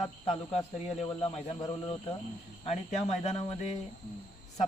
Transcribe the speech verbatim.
तालुका स्तरीय लेवलला मैदान भरवलं होतं आणि त्या मैदानामध्ये